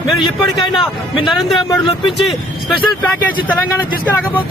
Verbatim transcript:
మీరు ఇప్పటికైనా మీ నరేంద్ర మోడీ ఒప్పించి స్పెషల్ ప్యాకేజీ తెలంగాణ తీసుకురాకపోతే